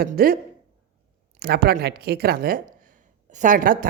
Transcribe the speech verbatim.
வந்து அப்புறம் நட் கேட்குறாங்க, சாண்ட்ரா